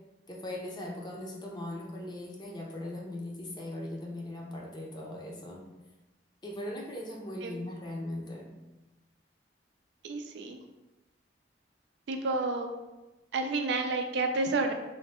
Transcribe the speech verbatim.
Que fue en esa época donde se tomaban los colegios, allá por el dos mil dieciséis, ahora yo también era parte de todo eso. Y fueron experiencias muy Eh, lindas realmente. y sí, tipo, al final hay que atesorar.